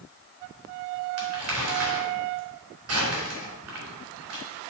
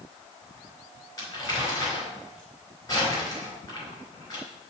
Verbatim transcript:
(no speech)